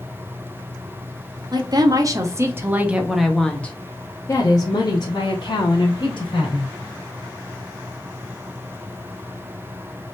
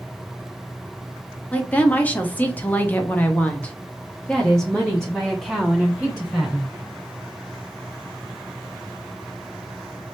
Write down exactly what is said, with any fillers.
Like them I shall seek till I get what I want. That is, money to buy a cow and a pig to fatten.